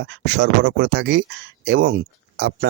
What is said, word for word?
সরবরাহ করে থাকি এবং আপনার